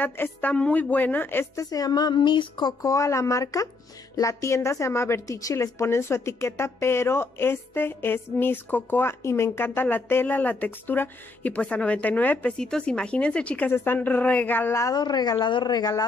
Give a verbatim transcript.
Está muy buena. Este se llama Miss Cocoa la marca. La tienda se llama Bertucci, les ponen su etiqueta, pero este es Miss Cocoa y me encanta la tela, la textura y pues a noventa y nueve pesitos. Imagínense, chicas, están regalados, regalados, regalados.